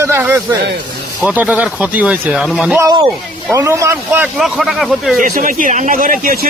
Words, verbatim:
কত টাকার ক্ষতি হয়েছে আনুমানিক? অনুমান কয়েক লক্ষ টাকার ক্ষতি হয়েছে। সে সময় কি রান্নাঘরে কেউ ছিল?